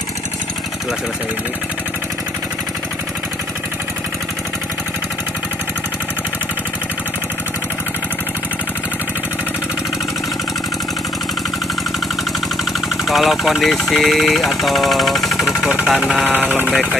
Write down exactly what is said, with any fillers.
Setelah selesai ini kalau kondisi atau struktur tanah lembek